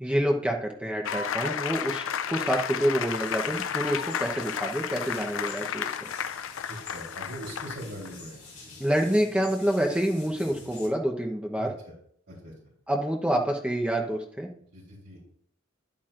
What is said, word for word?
ये लोग क्या करते हैं एट दैट पॉइंट वो उसको सात सीढ़ियों को बोलने लग जाते हैं कि तूने इसको कैसे दिखा दे, कैसे जाने दे रहा है चीज़ को। ठीक है, आगे उसके साथ लड़ने पड़े। लड़ने क्या मतलब ऐसे ही मुँह से उसको बोला दो तीन बार। अच्छा, अच्छा, अच्छा। अब वो तो आपस के ही यार दोस्त थे। जी, जी, जी।